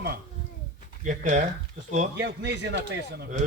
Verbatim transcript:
Яке число? Є в книзі написано.